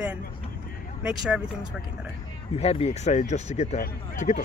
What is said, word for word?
and make sure everything's working better. You had to be excited just to get the to get the